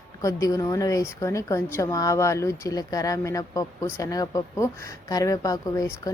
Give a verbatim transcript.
కొద్దిగా నూనె వేసుకొని కొంచెం ఆవాలు, జీలకర్ర, మినపప్పు, శనగపప్పు, కరివేపాకు వేసుకొని